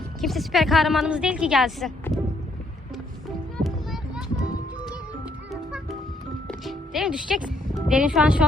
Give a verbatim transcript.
Kimse süper kahramanımız değil ki gelsin. Değil mi? Düşeceksin. Derin şu an şu